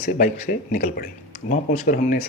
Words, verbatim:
से बाइक से निकल पड़े। वहाँ पहुंचकर हमने